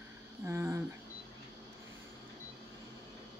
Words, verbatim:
Um,